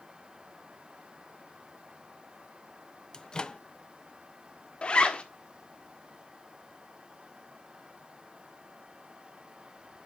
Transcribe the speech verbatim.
(no speech)